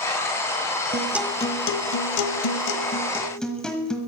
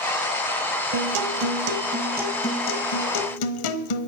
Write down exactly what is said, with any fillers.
(no speech)